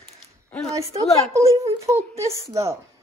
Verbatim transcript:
And I still look, can't believe we pulled this though.